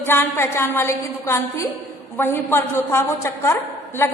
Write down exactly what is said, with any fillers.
जान पहचान वाले की दुकान थी, वहीं पर जो था वो चक्कर लगा।